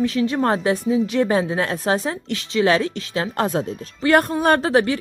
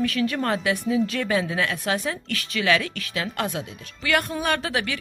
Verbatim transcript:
iyirmi beşinci maddəsinin C bəndinə əsasən işçiləri işdən azad edir. Bu yaxınlarda da bir